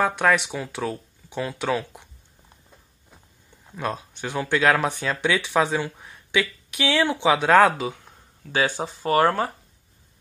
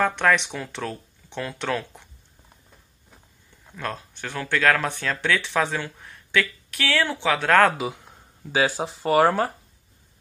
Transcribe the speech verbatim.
para trás com o, tro com o tronco. Ó, vocês vão pegar a massinha preta e fazer um pequeno quadrado dessa forma.